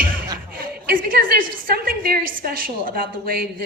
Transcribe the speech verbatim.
is because there's something very special about the way